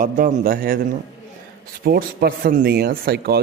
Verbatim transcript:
ਵਾਧਾ ਹੁੰਦਾ ਹੈ ਇਹਦੇ ਨਾਲ। ਸਪੋਰਟਸ ਪਰਸਨ ਦੀਆਂ ਸਾਈਕੋਲੋਜੀ